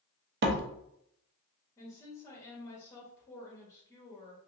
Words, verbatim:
And since I am myself poor and obscure,